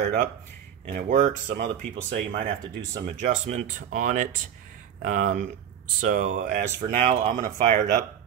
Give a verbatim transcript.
it up and it works. Some other people say you might have to do some adjustment on it. Um, so as for now, I'm going to fire it up